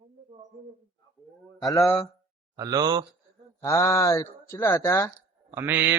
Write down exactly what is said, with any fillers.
hello hello હા કેટલા હતા અમે